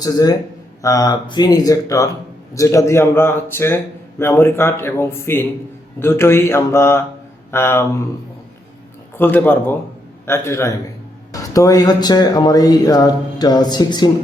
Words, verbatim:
হচ্ছে যে pin ejector, যেটা দিয়ে আমরা হচ্ছে মেমোরি কার্ড এবং পিন দুটোই আমরা খুলতে পারবো অ্যাট এ টাইমে। তো এই হচ্ছে আমার এই সিক্স ইন